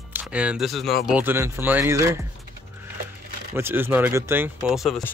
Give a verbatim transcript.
And this is not bolted in for mine either, which is not a good thing. We also have a